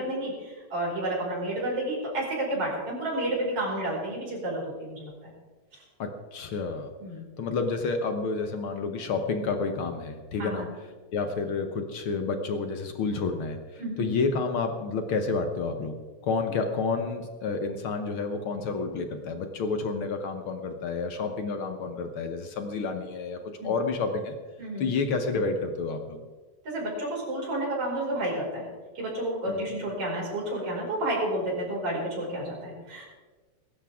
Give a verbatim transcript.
कर देंगी और ये वाला कमरा मेड कर देगी, तो ऐसे करके बांट सकते हैं। पूरा मेड पे भी काम नहीं डालते, ये भी चीज़ गलत होती है मुझे लगता है। अच्छा, तो मतलब जैसे अब जैसे मान लो कि शॉपिंग का कोई काम है, ठीक है हाँ, ना? हाँ। या फिर कुछ बच्चों को जैसे स्कूल छोड़ना है, हुँ। तो ये काम आप मतलब कैसे बाँटते हो आप लोग? कौन क्या कौन अ, इंसान जो है वो कौन-सा रोल प्ले करता है? बच्चों को छोड़ने का काम कौन करता है या शॉपिंग का काम कौन करता है? जैसे सब्ज़ी लानी है या कुछ हुँ, और भी शॉपिंग है, हुँ, तो हुँ। ये कैसे डिवाइड करते हो आप लोग? जैसे बच्चों को स्कूल छोड़ने का काम तो उसका भाई करता है, कि बच्चों को हुँ। ट्यूशन छोड़ के आना है, स्कूल छोड़ के आना है, तो भाई को बोल देते हैं, तो वो गाड़ी पे छोड़ के आ जाता है।